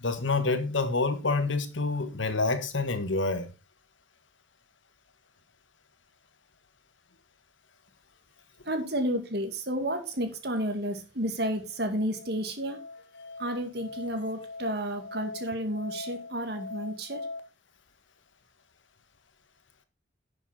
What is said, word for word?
Does not it? The whole point is to relax and enjoy. Absolutely. So, what's next on your list besides Southeast Asia? Are you thinking about uh, cultural immersion or adventure?